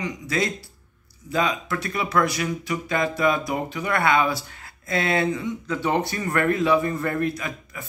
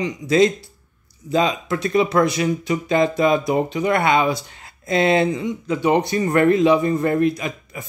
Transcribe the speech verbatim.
they, that particular person took that uh, dog to their house, and the dog seemed very loving, very uh,